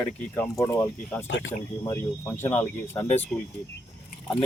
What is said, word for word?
compound వాళ్ళకి, కన్స్ట్రక్షన్కి మరియు function హాల్కి, సండే స్కూల్కి